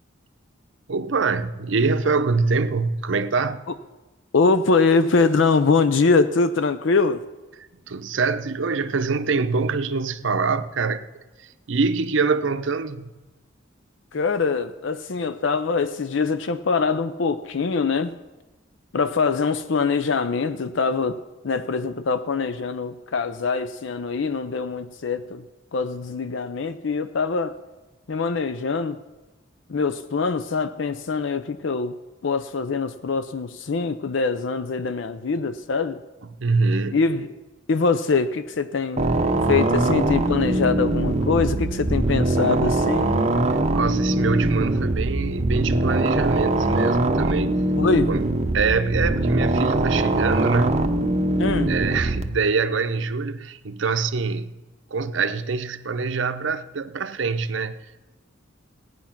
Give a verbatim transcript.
Opa, e aí, Rafael, quanto tempo? Como é que tá? O- Opa, e aí, Pedrão, bom dia, tudo tranquilo? Tudo certo? Hoje já fazia um tempão que a gente não se falava, cara. E o que que anda aprontando? Cara, assim, eu tava, esses dias eu tinha parado um pouquinho, né, para fazer uns planejamentos. Eu tava, né, por exemplo, eu tava planejando casar esse ano aí, não deu muito certo por causa do desligamento, e eu tava me manejando meus planos, sabe, pensando aí o que que eu posso fazer nos próximos cinco, dez anos aí da minha vida, sabe? Uhum. E, e você, o que que você tem feito assim? Tem planejado alguma coisa? O que que você tem pensado assim? Nossa, esse meu último ano foi bem, bem de planejamentos mesmo também. Oi? É, é porque minha filha tá chegando, né? É, Hum, daí agora em julho. Então, assim, cons- a gente tem que se planejar pra, pra frente, né?